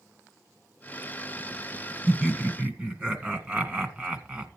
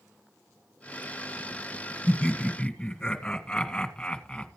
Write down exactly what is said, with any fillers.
(no speech)